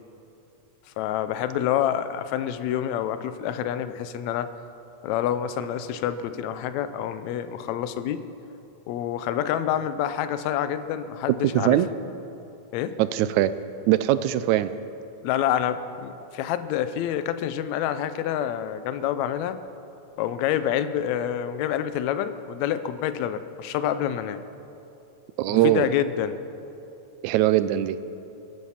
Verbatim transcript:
فبحب اللي هو افنش بيه يومي او اكله في الاخر، يعني بحيث ان انا لو لو مثلا ناقص لي شويه بروتين او حاجه او ايه مخلصه بيه. وخلي بالك كمان بعمل بقى حاجه صايعه جدا بتحط محدش عارفها. شوفان ايه؟ بتحط شوفان بتحط شوفان لا لا انا في حد في كابتن الجيم قال لي على حاجه كده جامده قوي بعملها. اقوم جايب علب آه، قوم جايب علبه اللبن ودلق كوبايه لبن واشربها قبل ما انام. مفيده اوه، جدا. دي حلوه جدا دي.